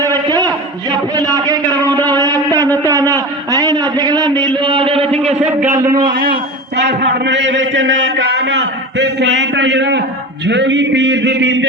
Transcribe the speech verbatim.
जफ्फे ला के करवाउंदा होया धन धन ऐन अज कहंदा नीलोवाल दे विच किसे गल नूं आया पर फड़न दे विच नाकाम ते पॉइंट जिहड़ा जोगी पीर दी टीम